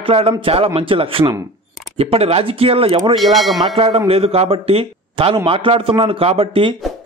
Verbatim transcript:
మాట్లాడడం చాలా మంచి లక్షణం. ఇప్పటి రాజకీయాల్లో ఎవరు ఇలాగ మాట్లాడడం లేదు కాబట్టి, తాను మాట్లాడుతున్నాను కాబట్టి